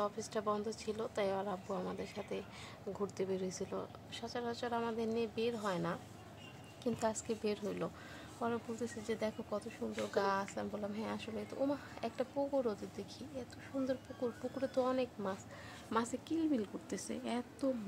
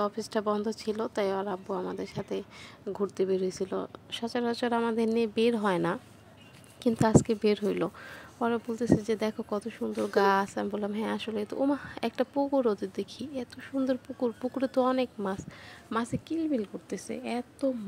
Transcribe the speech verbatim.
অফিসটা বন্ধ ছিল, তাই ওর আব্বু আমাদের সাথে ঘুরতে বের হয়েছিল। সচরাচর আমাদের নিয়ে বের হয় না, কিন্তু আজকে বের হইলো। ওরা বলতেছে যে দেখো কত সুন্দর গাছ। আমি বললাম হ্যাঁ আসলে তো। ওমা একটা পুকুর ওদের দেখি, এত সুন্দর পুকুর, পুকুরে তো অনেক মাছ, মাছে কিলবিল করতেছে, এত